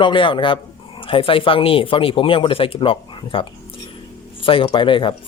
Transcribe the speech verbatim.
ล็อกแล้วนะครับให้ใส่ฟังนี่ฟังนี่ผมยังไม่ได้ใส่เก็บล็อกนะครับใส่เข้าไปเลยครับ